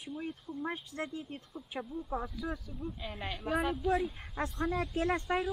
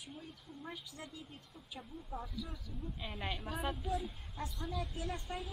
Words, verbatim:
شما یتخوب مشت زدید یتخوب چبوک آسوس بود. اه نه مقصد باری از خانه تیل است رو